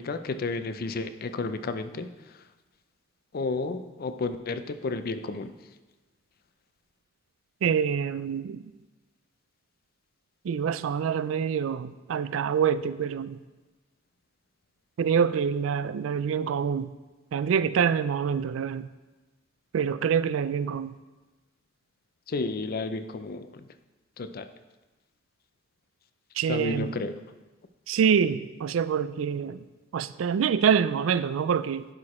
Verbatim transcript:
que te beneficie económicamente o oponerte por el bien común. Eh, y vas a sonar medio alcahuete, pero creo que la, la del bien común. Tendría que estar en el momento, la verdad. Pero creo que la del bien común. Sí, la del bien común, total. Che, También lo creo. sí, o sea, porque... O sea, tendría que estar en el momento, ¿no? Porque